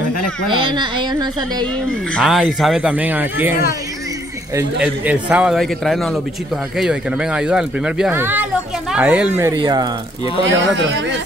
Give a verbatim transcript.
Ellos no salen ahí. Ah, y sabe también a quién. El, el, el sábado hay que traernos a los bichitos aquellos y que nos vengan a ayudar en el primer viaje. Ah, lo que a Elmer y a... ¿Y cómo se llama el otro?